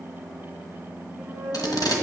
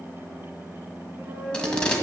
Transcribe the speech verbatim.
(no speech)